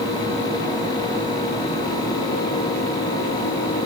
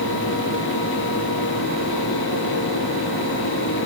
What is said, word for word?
(no speech)